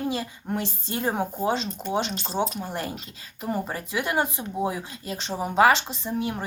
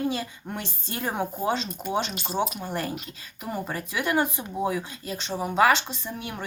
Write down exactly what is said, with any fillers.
ми зцілюємо кожен, кожен крок маленький. Тому працюйте над собою, якщо вам важко самим